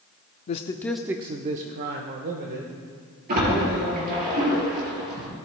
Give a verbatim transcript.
The statistics of this crime are limited, though they are not erased.